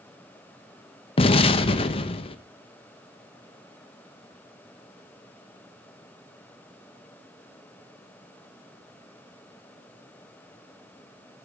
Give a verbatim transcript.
(no speech)